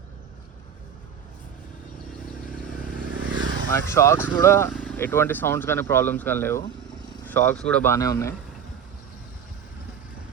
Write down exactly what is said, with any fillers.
మనకి షాక్స్ కూడా ఎటువంటి సౌండ్స్ కానీ ప్రాబ్లమ్స్ కానీ లేవు. షాక్స్ కూడా బాగానే ఉన్నాయి.